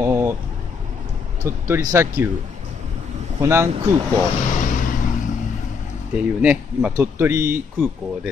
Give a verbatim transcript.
鳥取砂丘湖南空港っていうね、今鳥取空港で